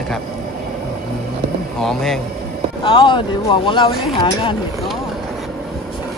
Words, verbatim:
นะครับหอมแห้งเอาเดี๋ยวบอกว่าเราไม่ได้หางานเห็ดเนาะ